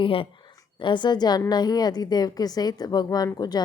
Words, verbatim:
है। ऐसा जानना ही आदिदेव के सहित भगवान को जान